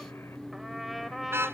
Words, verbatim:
(no speech)